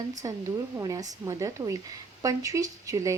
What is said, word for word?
Tension दूर होण्यास मदत होईल. पंचवीस जुलै